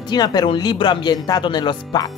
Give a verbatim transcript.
per un libro ambientato nello spazio.